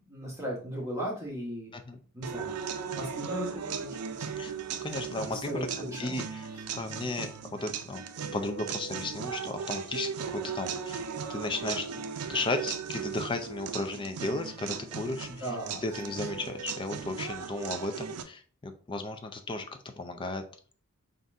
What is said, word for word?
настраивать на другой лад и, Мгм. не знаю, маски Конечно, да, могли бы р- настраивать повыше. и а, мне вот эта там подруга просто объяснила, что автоматически какой-то там ты начинаешь дышать, какие-то дыхательные упражнения делать, когда ты куришь, и ты Да, это не замечаешь. Я вот вообще не думал об этом. И, возможно, это тоже как-то помогает.